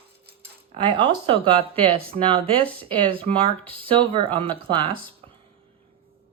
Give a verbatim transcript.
I also got this. Now this is marked silver on the clasp.